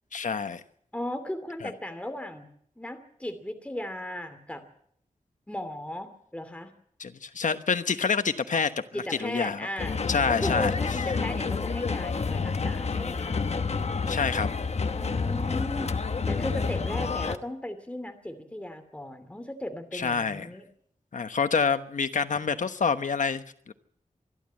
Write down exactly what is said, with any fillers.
ใช่อ๋อคือความแตกต่างระหว่างนักจิตวิทยากับหมอเหรอคะจะจะเป็นจิตเขาเรียกว่าจิตแพทย์กับนักจิตแพจิตวิทยาทย์อ่าครับเป็นใช่ก็คือใช่ถ้าจิตแพทย์เนี่ยเขาจะให้ยาในการรักษาใช่ไหมคะใช่ครับอืมโอ้แต่คือสเต็ปแรกเนี่ยเราต้องไปที่นักจิตวิทยาก่อนอ๋อสเต็ปมันเป็นอใช่ย่างนี้อ่าเขาจะมีการทำแบบทดสอบมีอะไร